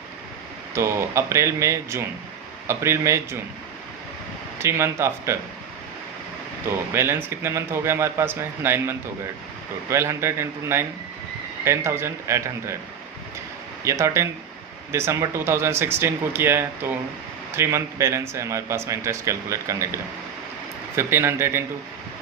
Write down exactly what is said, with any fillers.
तो अप्रैल मई जून, अप्रैल मई जून three month after, तो balance कितने मंथ हो गए हमारे पास में? नाइन मंथ हो गए। तो twelve hundred into nine, ten thousand eight hundred. ये thirteen December two thousand sixteen को किया है, तो थ्री मंथ बैलेंस है हमारे पास में इंटरेस्ट कैलकुलेट करने के लिए। Fifteen hundred into